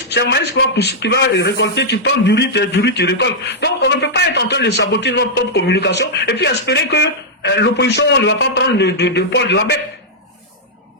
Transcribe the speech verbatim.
C'est un maïs qui va récolter, tu prends du riz, du riz, tu récoltes. Donc, on ne peut pas être en train de saboter notre propre communication et puis espérer que euh, l'opposition ne va pas prendre de, de, de poil de la bête.